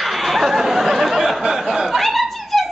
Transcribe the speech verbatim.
Why don't you just